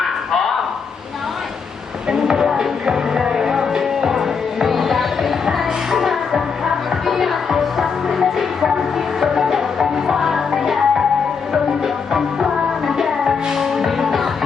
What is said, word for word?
พร้อม